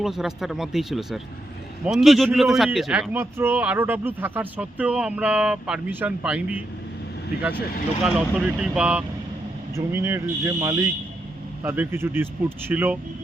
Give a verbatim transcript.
রাস্তার মধ্যেই ছিল স্যার। বন্ধ ছিল একমাত্র আরওডব্লিউ থাকার সত্ত্বেও আমরা পারমিশন পাইনি, ঠিক আছে। লোকাল অথরিটি বা জমিনের যে মালিক তাদের কিছু ডিসপুট ছিল।